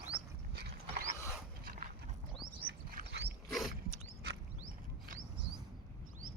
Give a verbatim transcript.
(no speech)